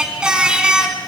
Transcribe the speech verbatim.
(no speech)